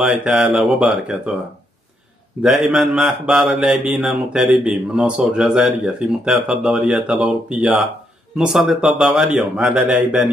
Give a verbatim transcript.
الله تعالى وبركاته. دائما ما أخبار اللاعبين المغتربين من أصول جزائرية في مختلف الدوريات الأوروبية، نسلط الضوء اليوم على لاعبان